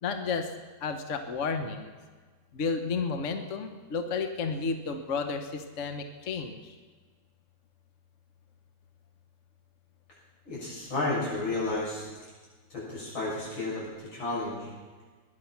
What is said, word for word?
not just abstract warnings. Building momentum locally can lead to broader systemic change. It's inspiring to realize that despite the scale of the challenge,